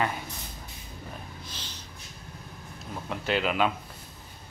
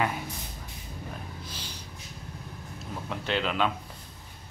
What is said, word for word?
một con tre R năm.